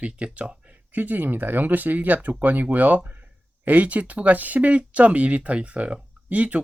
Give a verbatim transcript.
수도 있겠죠. 퀴즈입니다. 영도시 일 기압 조건이고요. 에이치 투가 십일 점 이 리터 있어요. 이 조